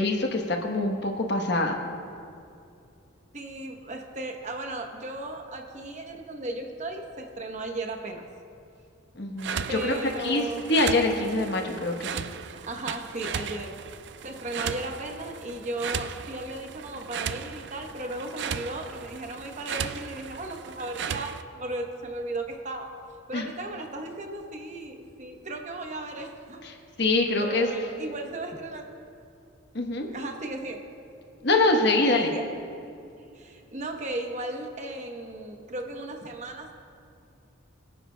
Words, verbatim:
He visto que está como un poco pasada. Sí, este, ah, bueno, yo aquí en donde yo estoy se estrenó ayer apenas. Yo creo que aquí, sí, ayer, el quince de mayo creo que. Ajá, sí, ayer. Se estrenó ayer apenas y yo sí había dicho como para ir y tal, pero luego se me olvidó y me dijeron hoy para ir y dije, bueno, pues a ver qué va, porque se me olvidó que estaba. Pero ahorita que me lo estás diciendo, sí, sí, creo que voy a ver esto. Sí, creo que es. Igual se va a estrenar. Uh-huh. Ajá, sigue, sigue. No, no, seguí, dale. No, que igual en, creo que en una semana